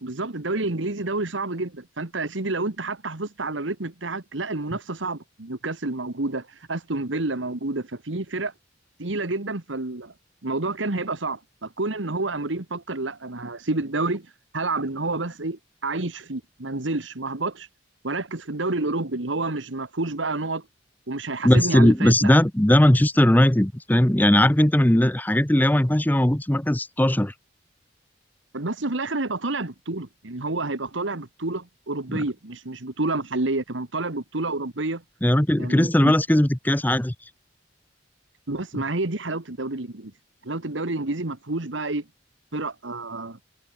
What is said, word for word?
بالظبط، الدوري الانجليزي دوري صعب جدا، فانت يا سيدي لو انت حتى حافظت على الريتم بتاعك، لا المنافسه صعبه. نيوكاسل موجوده، استون فيلا موجوده، ففي فرق تقيله جدا، فالموضوع كان هيبقى صعب. فكون ان هو امرين فكر لا انا هسيب الدوري، هلعب ان هو بس ايه اعيش فيه، ما انزلش ما اهبطش، واركز في الدوري الاوروبي اللي هو مش ما فيهوش بقى نقط ومش هيحاسبني بس على اللي ال... فات. بس لا ده ده مانشستر يونايتد، فاهم يعني؟ عارف انت من الحاجات اللي هو ما ينفعش يبقى موجود في مركز ستاشر. بس في الاخر هيبقى طالع ببطوله، يعني هو هيبقى طالع ببطوله اوروبيه، مش مش بطوله محليه، كمان طالع ببطوله اوروبيه. يا راجل يعني كريستال بالاس كسبت الكاس عادي. بس ما هي دي حلاوه الدوري الانجليزي، حلاوه الدوري الانجليزي ما فيهوش بقى ايه فرق آه